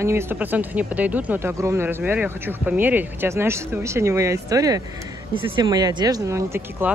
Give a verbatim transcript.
Они мне сто процентов не подойдут, но это огромный размер, я хочу их померить. Хотя, знаешь, что это вообще не моя история, не совсем моя одежда, но они такие классные.